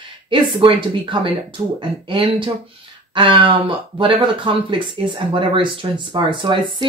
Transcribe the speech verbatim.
is going to be coming to an end. Um, whatever the conflicts is and whatever is transpired. So I see